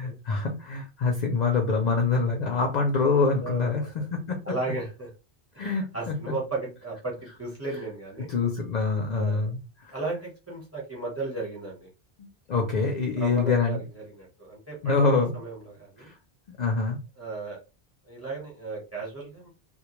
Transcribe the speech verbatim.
ఆ సినిమాలో బ్రహ్మానందంలాగా ఆపండ్రో ఆ! అనుకున్నా. అలాగే ఆ సినిమా అప్పటికి అప్పటికి చూసలేను నేను గానీ చూసున్నా. ఆ! ఆ! అలాంటి ఎక్స్‌పీరియన్స్ నాకు ఈ మధ్యలో జరిగిందండి. ఓకే. ఇ ఏంటి బ్రహ్మానందం గారికి జరిగినట్టు. అంటే పండుగల ఓహ్! సమయంలో గాని ఆహా! ఆహ్, ఇలాగనే ఆహ్, క్యాజువల్‌గా